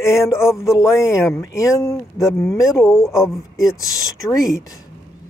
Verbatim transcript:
and of the Lamb in the middle of its street